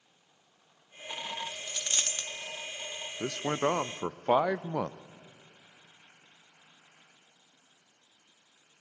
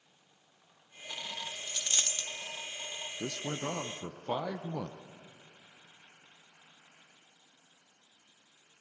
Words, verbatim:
This went on for five months.